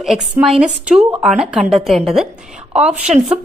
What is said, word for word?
X minus two ആണ് കണ്ടെത്തേണ്ടത്. ഓപ്ഷൻസും